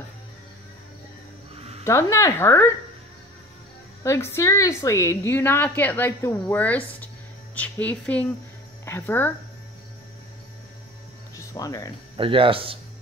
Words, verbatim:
Doesn't that hurt? Like, seriously, do you not get, like, the worst chafing ever? Just wondering. I guess